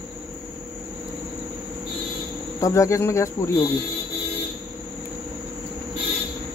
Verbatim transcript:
तब जाके इसमें गैस पूरी होगी।